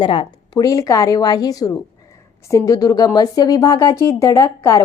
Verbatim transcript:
दरात पुढील कार्यवाही सुरू. सिंधुदुर्ग मत्स्य विभागाची धडक कारवाई.